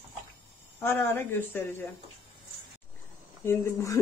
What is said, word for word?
Ara ara göstereceğim. Şimdi bu